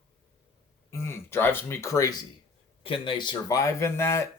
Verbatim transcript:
Mm, drives me crazy. Can they survive in that?